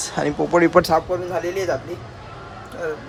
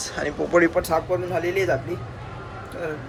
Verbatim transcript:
आणि पोपट विपट साफ करून झालेली आहेत आपली. तर